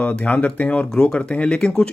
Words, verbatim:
ध्यान रखते हैं और ग्रो करते हैं, लेकिन कुछ